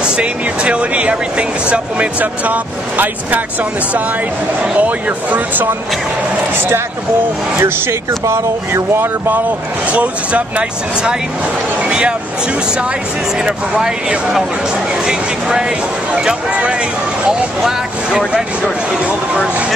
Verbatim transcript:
Same utility, everything, the supplements up top, ice packs on the side, all your fruits on stackable, your shaker bottle, your water bottle, closes up nice and tight. We have two sizes in a variety of colors, pink and gray, double gray, all black, and red and gold. Can you hold it first?